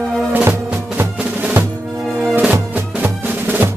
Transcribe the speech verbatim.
(no speech)